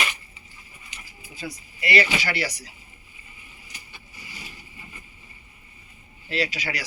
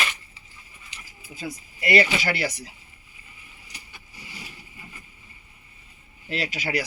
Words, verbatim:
এই একটা শাড়ি আছে, এই একটা শাড়ি